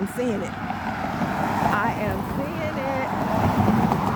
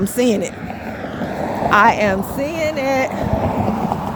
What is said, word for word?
I'm seeing it. I am seeing it.